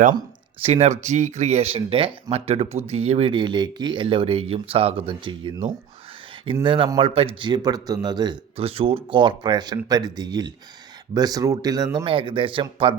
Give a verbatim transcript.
Synergy ക്രിയേഷൻ്റെ മറ്റൊരു പുതിയ വീഡിയോയിലേക്ക് എല്ലാവരെയും സ്വാഗതം ചെയ്യുന്നു. ഇന്ന് നമ്മൾ പരിചയപ്പെടുത്തുന്നത് തൃശ്ശൂർ കോർപ്പറേഷൻ പരിധിയിൽ ബസ് റൂട്ടിൽ നിന്നും ഏകദേശം